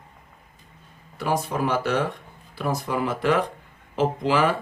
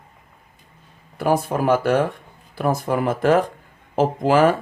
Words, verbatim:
transformateur, transformateur au point